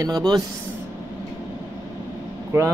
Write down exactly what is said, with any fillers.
Mga boss,